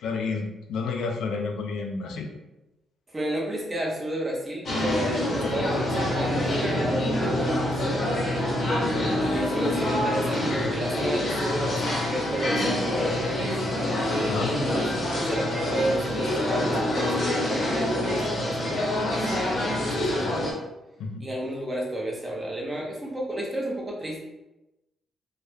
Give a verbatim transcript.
Claro, ¿y dónde queda Florianópolis en Brasil? Florianópolis queda al sur de Brasil, eh, está en la zona de Amazônia Leonina, y es una zona interesante. La zona del sur es como la zona colonial Ah, y se la pasó civilizada prácticamente hasta el siglo. ujú. Y en algunos lugares todavía se habla alemán. Es un poco, la historia es un poco triste.